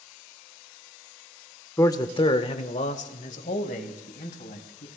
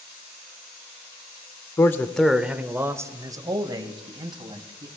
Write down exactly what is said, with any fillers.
George the Third, having lost in his old age the intellect, the